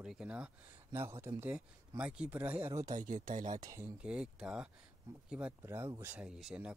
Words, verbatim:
Rikana na hotamte maiki pra hai aro tai ke taila theng ke ekta kibat pra gusai se na